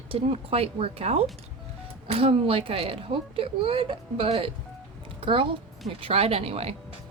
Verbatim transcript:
didn't quite work out um, like I had hoped it would, but girl, I tried anyway.